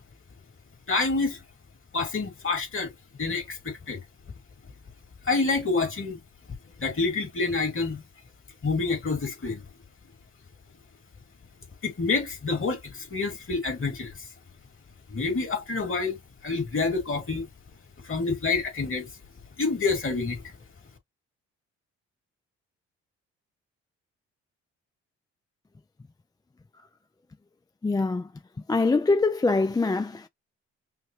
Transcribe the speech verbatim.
Time is passing faster than I expected. I like watching that little plane icon moving across the screen. It makes the whole experience feel adventurous. Maybe after a while, I will grab a coffee from the flight attendants if they are serving it. Yeah, I looked at the flight map